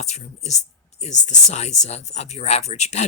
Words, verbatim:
bathroom is is the size of, of your average bedroom.